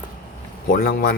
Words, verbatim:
ผลรางวัล